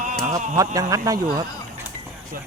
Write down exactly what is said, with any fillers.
นะครับฮอตยังงัดได้อยู่ครับ